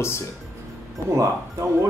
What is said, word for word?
você. Vamos lá. Então hoje